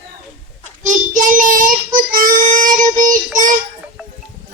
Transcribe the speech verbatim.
ఇక నేర్పుతారు బిడ్డ